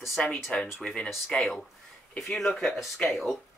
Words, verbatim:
the semitones within a scale. If you look at a scale,